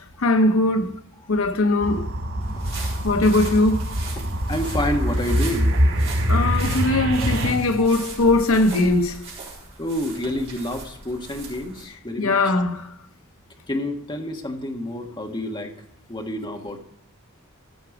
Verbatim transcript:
I'm good. Good afternoon. What about you? I'm fine. What are you doing? Uh, today I'm thinking about sports and games. Oh, really? You love sports and games very much? Yeah, Can you tell me something more? How do you like? What do you know about?